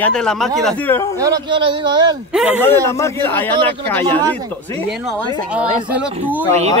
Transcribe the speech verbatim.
de la máquina, ¿sí? Es lo que yo le digo a él. Cuando de la máquina, allá anda calladito, ¿sí? Y él no avanza en cabeza. Hazlo tú.